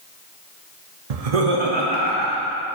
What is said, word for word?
(no speech)